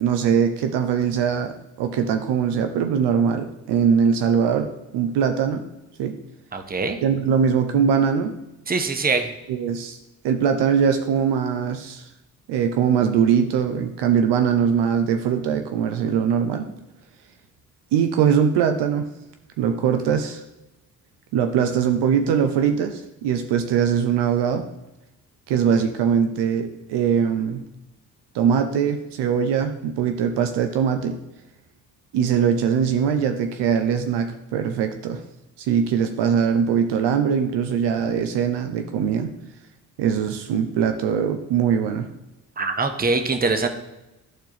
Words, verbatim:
No sé qué tan fácil sea o qué tan común sea, pero pues normal. En El Salvador, un plátano, ¿sí? Ok. Que lo mismo que un banano, Sí, sí, sí hay. es, el plátano ya es como más, eh, como más durito, en cambio el banano es más de fruta, de comérselo normal. Y coges un plátano, lo cortas, lo aplastas un poquito, lo fritas y después te haces un ahogado, que es básicamente em, tomate, cebolla, un poquito de pasta de tomate y se lo echas encima y ya te queda el snack perfecto. Si quieres pasar un poquito el hambre, incluso ya de cena, de comida, eso es un plato muy bueno. Ah, ok, qué interesante.